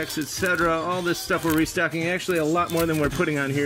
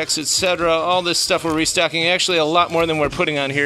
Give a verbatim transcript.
et cetera. All this stuff we're restocking. Actually, a lot more than we're putting on here.